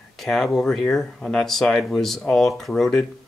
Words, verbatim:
cab over here on that side was all corroded.